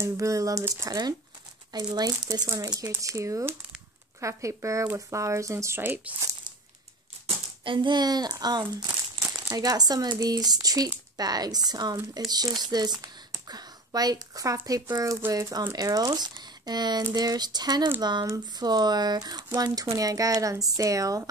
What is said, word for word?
I really love this pattern. I like this one right here too. Craft paper with flowers and stripes. And then um, I got some of these treat bags. Um, it's just this white craft paper with um, arrows. And there's ten of them for one twenty. I got it on sale.